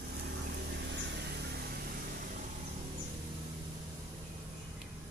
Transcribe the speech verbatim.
(no speech)